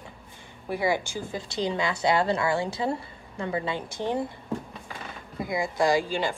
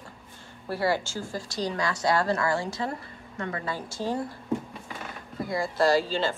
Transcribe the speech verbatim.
We're here at two fifteen Mass Ave in Arlington, number nineteen. We're here at the unit